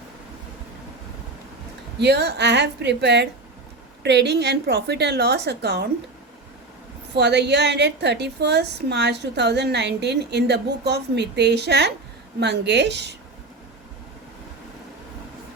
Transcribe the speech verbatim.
Here I have prepared trading and profit and loss account for the year ended thirty-first March two thousand nineteen in the book of Mitesh and Mangesh.